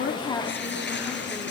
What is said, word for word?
(no speech)